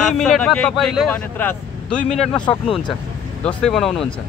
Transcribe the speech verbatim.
दुई मिनेटमा तपाईले दुई मिनेटमा सक्नुहुन्छ जस्तै बनाउनुहुन्छ